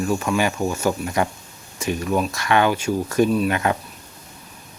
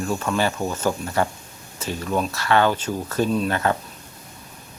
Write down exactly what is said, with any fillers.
รูปพระแม่โพธิ์ศพนะครับถือรวงข้าวชูขึ้นนะครับ